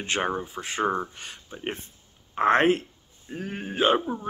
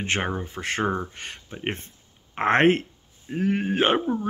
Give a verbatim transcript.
gyro for sure. But if I, I'm